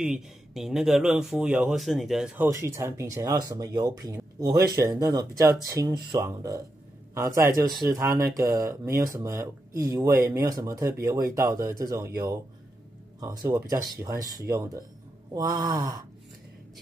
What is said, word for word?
你那个润肤油或是你的后续产品想要什么油品，我会选那种比较清爽的，然后再就是它那个没有什么异味，没有什么特别味道的这种油，好，是我比较喜欢使用的。哇！